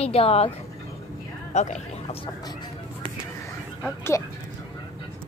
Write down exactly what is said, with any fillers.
My dog. Okay, I'll stop. Okay.